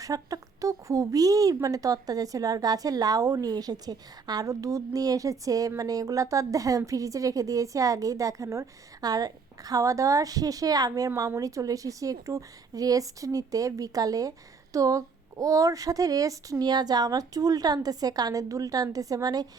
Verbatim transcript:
শাকটা তো খুবই মানে তরতাজা ছিল, আর গাছের লাউও নিয়ে এসেছে, আরও দুধ নিয়ে এসেছে, মানে এগুলো তো আর ফ্রিজে রেখে দিয়েছে আগেই দেখানোর। আর খাওয়া দাওয়ার শেষে আমি আর মামুনি চলে এসেছি একটু রেস্ট নিতে বিকালে। তো ওর সাথে রেস্ট নেওয়া যা, আমার চুল টানতেছে, কানের দুল টানতেছে, মানে